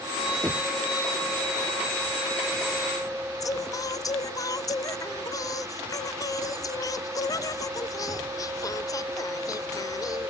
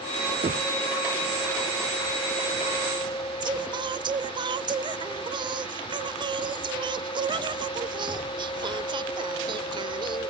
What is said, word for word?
Jingle bell, jingle bell, jingle all the way. Oh, what fun it is to ride in a one-horse open sleigh. Santa Claus is coming